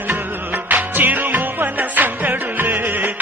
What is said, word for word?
చిరుమువన సందడులే